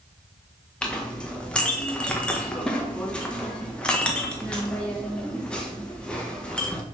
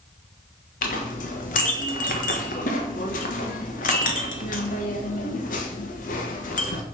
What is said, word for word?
Nambah yan.